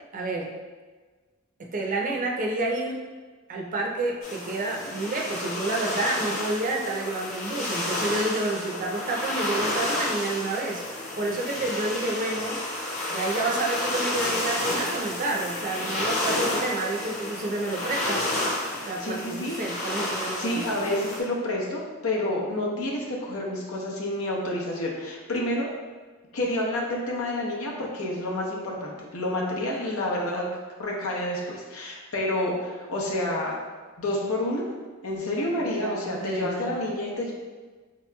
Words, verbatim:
A ver, este, la nena quería ir al parque que queda muy lejos, y yo la verdad no podía estar llevando un bus. Entonces yo dije, bueno, si el carro está pues me llevo a la niña de una vez. Por eso que yo dije, bueno, y ahí ya vas a ver cómo me voy a ir a con mi carro. O sea, no es un problema, a veces siempre me lo prestas. Sí, sí, sí, a veces te lo presto, pero no tienes que coger mis cosas sin mi autorización. Primero, quería hablar del tema de la niña porque es lo más importante. Lo material, la verdad, recae después. Pero, o sea, dos por uno, ¿en serio, María? O sea, te llevaste a la niña y te